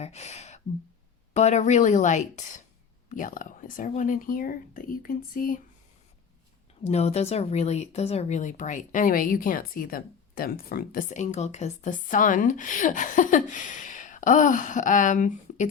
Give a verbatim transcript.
but a really light yellow. Is there one in here that you can see? No, those are really, those are really bright. Anyway, you can't see them, them from this angle because the sun, oh, um, it's